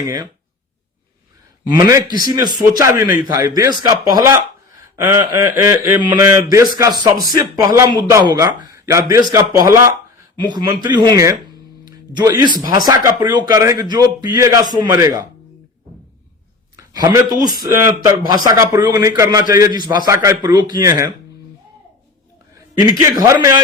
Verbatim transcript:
मैंने किसी ने सोचा भी नहीं था। देश का पहला मैंने देश का सबसे पहला मुद्दा होगा या देश का पहला मुख्यमंत्री होंगे जो इस भाषा का प्रयोग कर रहे हैं कि जो पिएगा सो मरेगा। हमें तो उस भाषा का प्रयोग नहीं करना चाहिए जिस भाषा का प्रयोग किए हैं। इनके घर में